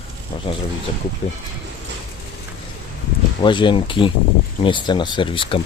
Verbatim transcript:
Można zrobić zakupy. Łazienki, miejsce na serwis kamperowy.